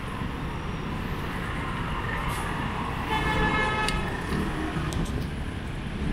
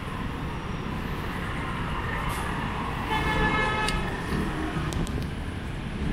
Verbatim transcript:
(no speech)